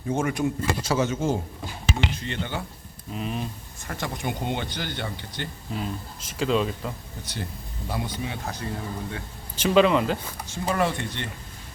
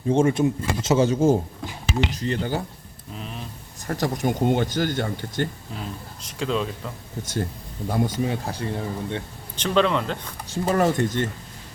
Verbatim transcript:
요거를 좀 묻혀가지고 요 주위에다가 음. 살짝 붙이면 고무가 찢어지지 않겠지? 음. 쉽게 들어가겠다. 그렇지. 남았으면 다시 그냥 건데. 침 바르면 안 돼? 침 발라도 되지.